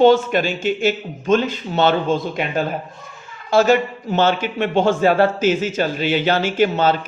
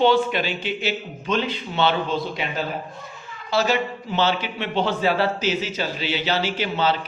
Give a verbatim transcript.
suppose करें कि एक बुलिश मारुबोजो कैंडल है, अगर मार्केट में बहुत ज़्यादा तेज़ी चल रही है, यानी कि मार्केट